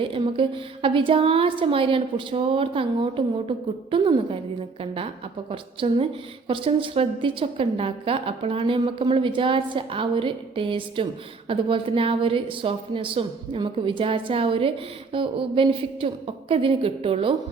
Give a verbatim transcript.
നമുക്ക് ആ വിചാരിച്ച മാതിരിയാണ് പിടിച്ചോർത്ത് അങ്ങോട്ടും ഇങ്ങോട്ടും കിട്ടുന്നൊന്നും കരുതി നിൽക്കണ്ട. അപ്പോൾ കുറച്ചൊന്ന് കുറച്ചൊന്ന് ശ്രദ്ധിച്ചൊക്കെ ഉണ്ടാക്കുക. അപ്പോഴാണ് നമുക്ക് നമ്മൾ വിചാരിച്ച ആ ഒരു ടേസ്റ്റും അതുപോലെ തന്നെ ആ ഒരു സോഫ്റ്റ്നെസ്സും നമുക്ക് വിചാരിച്ച ആ ഒരു ബെനിഫിറ്റും ഒക്കെ ഇതിന് കിട്ടുള്ളൂ.